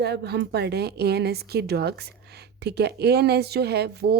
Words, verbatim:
अब हम पढ़ रहे हैं ए एन एस के ड्रग्स। ठीक है, ए एन एस जो है वो